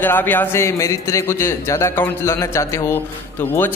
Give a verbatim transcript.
अगर आप यहाँ से मेरी तरह कुछ ज़्यादा अकाउंट चलाना चाहते हो तो वो